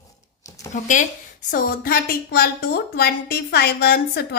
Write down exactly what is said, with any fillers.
Okay, so that equal to twenty-five ones